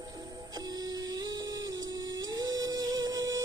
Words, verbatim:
(no speech)